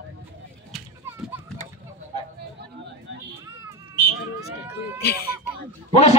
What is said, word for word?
पुनः